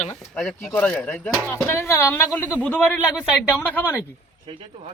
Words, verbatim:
আচ্ছা কি করা যায় রাইদা? আপনারা রান্না করলে তো বুধবারই লাগবে, সাইডটা আমরা খাবা নাকি? সেইটাই তো